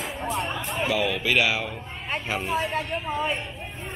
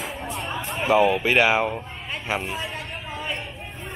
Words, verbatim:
bầu bí đao, hành.